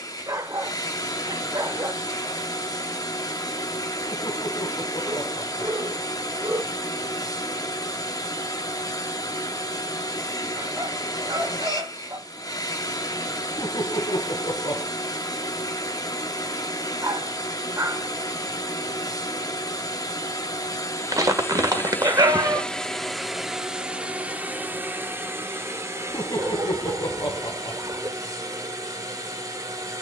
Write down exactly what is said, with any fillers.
(no speech)